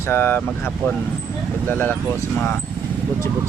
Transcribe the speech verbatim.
sa maghapon paglalala ko sa mga butsi-butsi